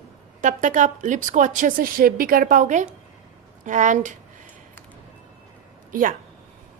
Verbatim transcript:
तब तक आप लिप्स को अच्छे से शेप भी कर पाओगे। एंड या